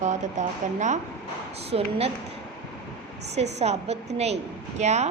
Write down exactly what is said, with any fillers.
बाद अदा करना सुन्नत से साबित नहीं। क्या